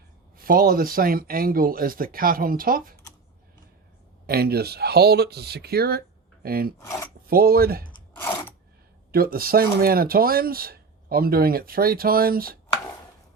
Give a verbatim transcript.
follow the same angle as the cut on top and just hold it to secure it, and forward. Do it the same amount of times. I'm doing it three times.